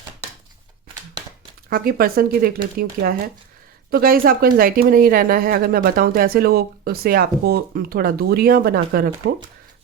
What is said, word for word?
आपकी पर्सन की देख लेती हूँ क्या है। तो गाइस आपको एंजाइटी में नहीं रहना है। अगर मैं बताऊँ तो ऐसे लोगों से आपको थोड़ा दूरियाँ बना कर रखो,